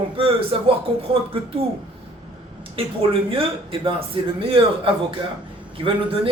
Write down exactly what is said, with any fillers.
On peut savoir comprendre que tout est pour le mieux, et ben c'est le meilleur avocat qui va nous donner